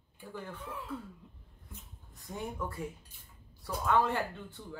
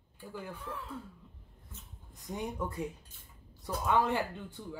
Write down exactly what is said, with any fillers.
There go your fork. See? Okay. So I only have to do two, right?